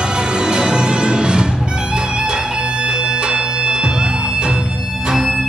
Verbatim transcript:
(no speech)